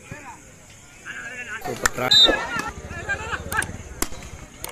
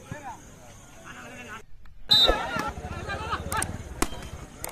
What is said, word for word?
Super